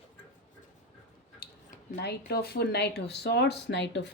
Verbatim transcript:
Knight of Knight of Swords, Knight of